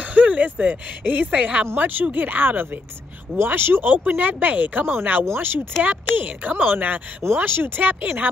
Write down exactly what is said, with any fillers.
Listen, he say how much you get out of it. Once you open that bag, come on now, once you tap in, come on now, once you tap in, how